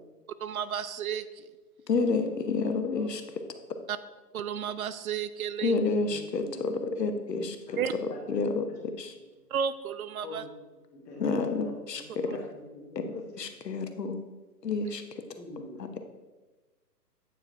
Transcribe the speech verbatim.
koloma baseke. Ere iaro esketoro. Koloma baseke le. Ere esketoro, ere esketoro, iaro esketoro. Koloma baseke. Nano eskero, ere eskero, iesketoro, are.